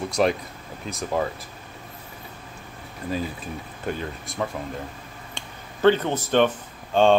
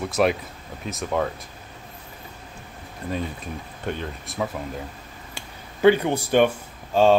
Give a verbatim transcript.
Looks like a piece of art. And then you can put your smartphone there. Pretty cool stuff. Uh,